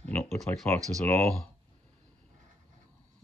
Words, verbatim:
They don't look like foxes at all.